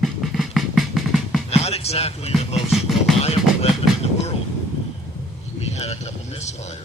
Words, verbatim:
Not exactly the most reliable weapon in the world. We had a couple misfires.